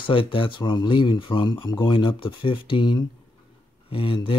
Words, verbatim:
site, that's where I'm leaving from. I'm going up to fifteen, and then